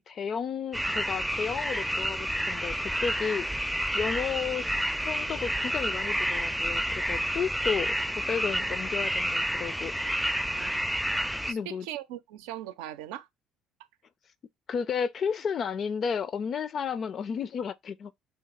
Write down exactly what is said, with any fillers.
대영 제가 대영어로 들어가고 싶은데 그쪽이 영어 성적을 굉장히 많이 보더라고요. 그래서 토익도 구백을 넘겨야 된다 그러고. 근데 뭐 스피킹 시험도 봐야 되나? 그게 필수는 아닌데 없는 사람은 없는 것 같아요.